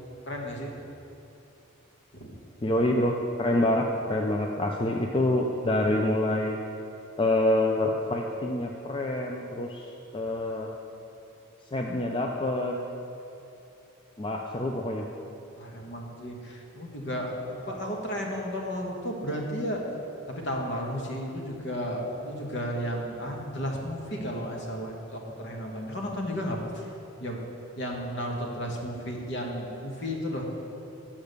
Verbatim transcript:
Keren gak sih? Yoi bro, keren banget, keren banget asli. Itu dari mulai uh, fightingnya keren, terus uh, setnya dapet, bah seru pokoknya. Emang sih, aku juga, aku terakhir nonton Naruto berarti ya, tapi tahun lalu sih. Itu juga, itu juga yang ah, The Last Movie kalau nggak salah itu aku terakhir nontonnya. Kau nonton juga nggak? Yang yang Naruto The Last Movie, yang movie itu loh.